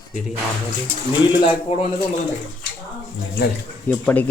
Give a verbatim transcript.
నీళ్ళు లేకపోవడం అనేది ఉండదు. ఇప్పటికి